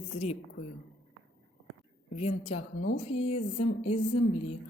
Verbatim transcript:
з рібкою. Він тягнув її із землі,